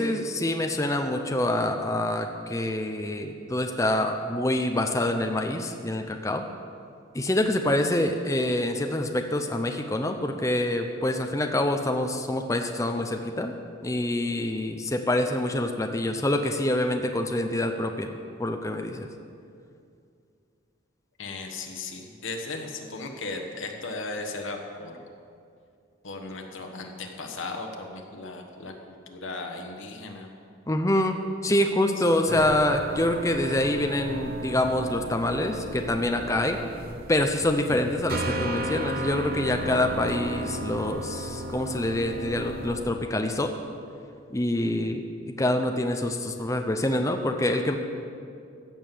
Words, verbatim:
Sí me suena mucho a, a que todo está muy basado en el maíz y en el cacao. Y siento que se parece eh, en ciertos aspectos a México, ¿no? Porque pues al fin y al cabo estamos, somos países que estamos muy cerquita y se parecen mucho a los platillos, solo que sí, obviamente con su identidad propia, por lo que me dices. Eh, sí, sí. Ese- supongo que esto debe ser por, por nuestros antepasados, por la, la cultura indígena. Ujú, sí, justo, o sea, yo creo que desde ahí vienen, digamos, los tamales, que también acá hay, pero sí son diferentes a los que tú mencionas. Yo creo que ya cada país los, ¿cómo se le diría? Los, los tropicalizó y, y cada uno tiene sus, sus propias versiones, ¿no? Porque el que